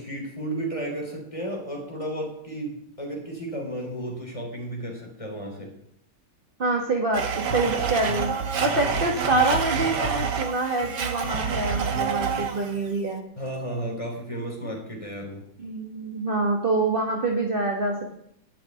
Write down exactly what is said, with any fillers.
Street food भी try कर सकते हैं, और थोड़ा बहुत कि अगर किसी का मन हो तो शॉपिंग भी कर सकता है वहां से। हाँ, सही बात सही कह रही हो। और सेक्टर सतारह में भी मैंने सुना है कि वहाँ है मतलब मार्केट बनी हुई है। हाँ हाँ हाँ, काफी फेमस मार्केट है यार वो। हम्म, हाँ, तो वहाँ पे भी जाया जा सकता